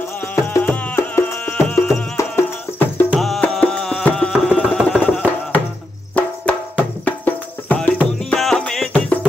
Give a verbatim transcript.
(no speech)